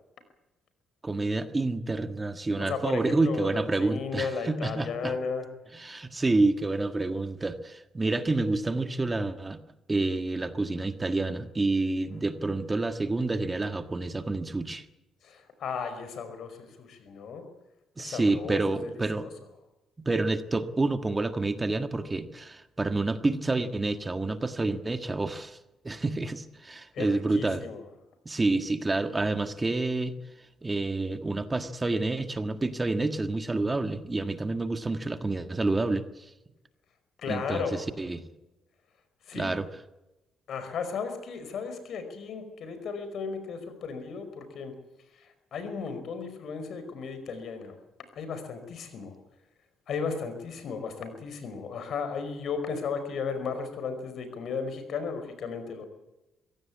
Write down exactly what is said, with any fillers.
Comida O internacional sea, por favorita. Uy, qué ejemplo, buena la pregunta. china, la italiana. Sí, qué buena pregunta. Mira que me gusta mucho la, eh, la cocina italiana y de pronto la segunda sería la japonesa con el sushi. Ay, es sabroso el sushi, ¿no? Es Sí, sabroso, es pero, pero, delicioso. pero en el top uno pongo la comida italiana porque para mí una pizza bien hecha o una pasta bien hecha, uf, es, Es es brutal. riquísimo. Sí, sí, claro. Además que eh, una pasta bien hecha, una pizza bien hecha es muy saludable y a mí también me gusta mucho la comida saludable. Claro, Entonces, sí, claro. sí. Ajá, ¿sabes qué? ¿Sabes que aquí en Querétaro yo también me quedé sorprendido porque hay un montón de influencia de comida italiana? Hay bastantísimo. Hay bastantísimo, bastantísimo. Ajá, ahí yo pensaba que iba a haber más restaurantes de comida mexicana, lógicamente lo,